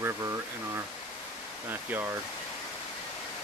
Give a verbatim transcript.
river in our backyard.